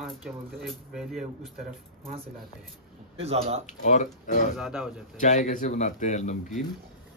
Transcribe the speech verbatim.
क्या बोलते हैं, एक वैली है उस तरफ, वहाँ से लाते हैं ज्यादा और ज्यादा हो जाता है। चाय कैसे बनाते हैं? नमकीन